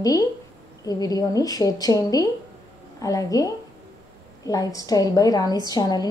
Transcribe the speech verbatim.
ఈ వీడియోని షేర్ చేయండి. అలాగే life style by Rani's channel